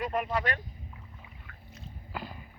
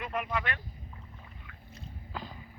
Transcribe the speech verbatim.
ফল পাবেন।